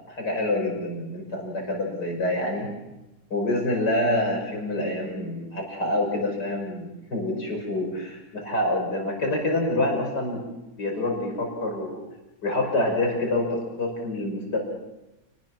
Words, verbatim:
حاجة حلوة جدا إن أنت عندك هدف زي ده يعني. وبإذن الله في يوم من الأيام هتحققه كده، فاهم؟ وتشوفه متحقق قدامك. كده كده إن الواحد أصلا بيدور بيفكر ويحط أهداف كده وتخطيطات للمستقبل.